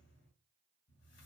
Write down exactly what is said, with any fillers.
(no speech)